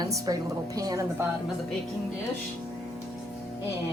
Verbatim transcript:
And sprayed a little pan in the bottom of the baking dish. And